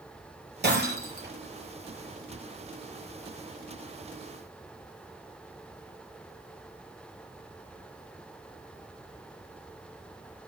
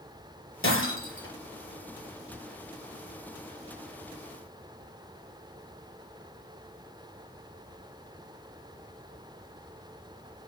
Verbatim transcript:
(no speech)